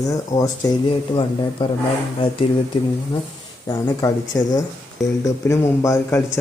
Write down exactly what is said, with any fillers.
ഓസ്ട്രേലിയയായിട്ട് one day പറയുമ്പോൾ രണ്ടായിരത്തി ഇരുപത്തി മൂന്നിലാണ് കളിച്ചത്. വേൾഡ് കപ്പിന് മുമ്പായി കളിച്ച